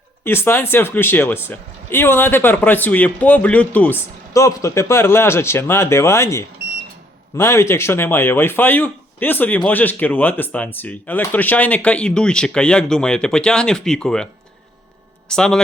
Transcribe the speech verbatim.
І станція включилася. І вона тепер працює по Bluetooth. Тобто тепер, лежачи на дивані, навіть якщо немає Wi-Fi, ти собі можеш керувати станцією. Електрочайника і дуйчика, як думаєте, потягне в пікове? Саме